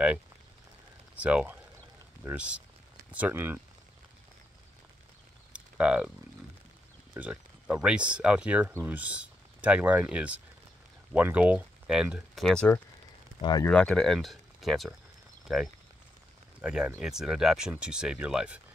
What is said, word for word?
Okay, so there's certain uh, there's a, a race out here whose tagline is one goal, end cancer. Uh, you're not going to end cancer. Okay, again, it's an adaptation to save your life.